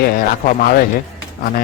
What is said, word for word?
રાખવામાં આવે છે અને